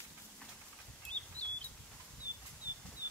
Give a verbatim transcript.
(no speech)